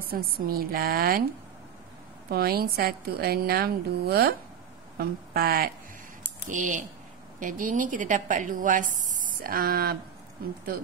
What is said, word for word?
sembilan koma satu enam dua empat. Okey. Jadi ni kita dapat luas uh, untuk